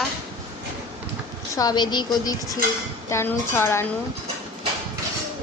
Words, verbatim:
সব এদিক ওদিক ছিটানো ছড়ানো।